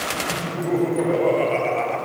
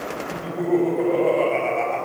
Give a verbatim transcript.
(no speech)